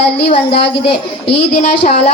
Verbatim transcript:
ಅಲ್ಲಿ ಒಂದಾಗಿದೆ. ಈ ದಿನ ಶಾಲಾ